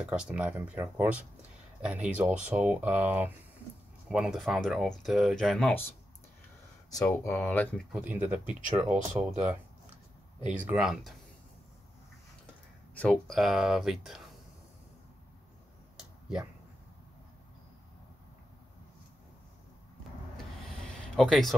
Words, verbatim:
a custom knife maker, of course, and he's also uh, one of the founder of the Giant Mouse. So uh, let me put into the picture also the Ace Grand. So uh, with yeah. Okay, so